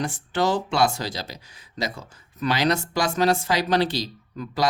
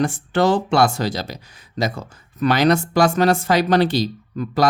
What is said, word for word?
মাইনাসটাও plus হয়ে যাবে। দেখো মাইনাস প্লাস মাইনাস ফাইভ মানে কি প্লাস